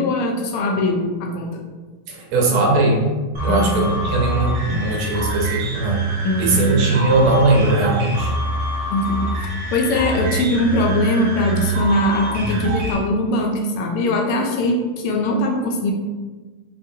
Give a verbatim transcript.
ou tu só abriu a conta? Eu só abri. Eu acho que eu não tinha nenhum motivo específico, não. E se eu tinha, eu não lembro realmente. Pois é, eu tive um problema para adicionar a conta digital do Nubank, sabe? Eu até achei que eu não estava conseguindo